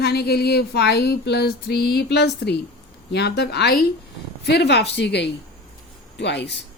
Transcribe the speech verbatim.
आने के लिए five plus three plus three, यहां तक आई, फिर वापसी गई ट्वाइस,